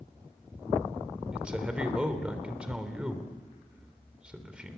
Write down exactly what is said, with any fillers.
"It's a heavy load, I can tell you," said the funeral